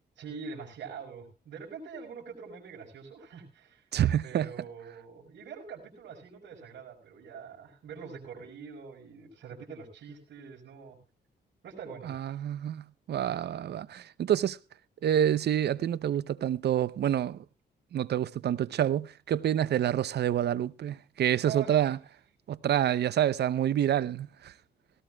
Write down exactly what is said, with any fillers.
Sí, demasiado. De repente hay alguno que otro meme gracioso, pero... Y ver un capítulo así no te desagrada, pero ya verlos de corrido y se repiten los chistes, no, no está bueno. Ah, va, va, va. Entonces, eh, si a ti no te gusta tanto, bueno, no te gusta tanto Chavo, ¿qué opinas de La Rosa de Guadalupe? Que esa es Ah, otra, otra, ya sabes, ah, muy viral.